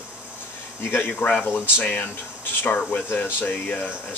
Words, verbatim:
You got your gravel and sand to start with as a uh, as